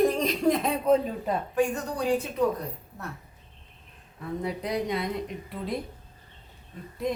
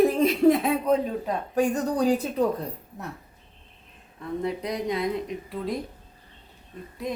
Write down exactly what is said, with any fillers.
ഞാൻ കൊല്ലൂട്ടാ. അപ്പൊ ഇത് ദൂരെ വെച്ചിട്ട് നോക്ക്. എന്നിട്ട് ഞാൻ ഇട്ടുകൂടി ഇട്ട്